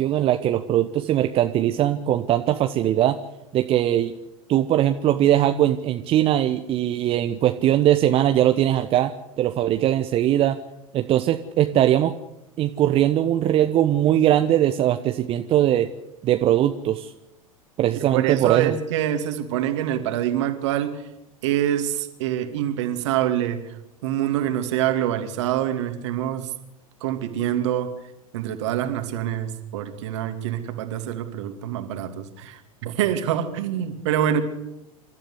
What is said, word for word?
en la que los productos se mercantilizan con tanta facilidad de que tú, por ejemplo, pides algo en, en China y, y en cuestión de semanas ya lo tienes acá, te lo fabrican enseguida. Entonces estaríamos incurriendo en un riesgo muy grande de desabastecimiento de, de productos, precisamente por eso. Por eso es que se supone que en el paradigma actual es eh, impensable un mundo que no sea globalizado y no estemos compitiendo entre todas las naciones por quién, quién es capaz de hacer los productos más baratos. Pero, pero bueno,